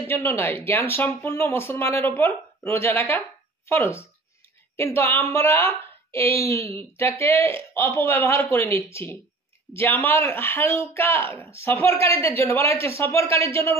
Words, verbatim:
জন্য নয়, জ্ঞান সম্পূর্ণ মুসলমানের ওপর রোজা রাখা ফরজ। কিন্তু আমরা এইটাকে অপব্যবহার করে নিচ্ছি যে আমার হালকা সফরকারীদের জন্য বলা হচ্ছে, সফরকারীর জন্য